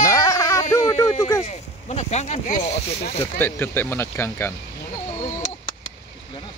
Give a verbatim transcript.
Nah, aduh, aduh, itu guys. Menegangkan guys. Detik-detik menegangkan.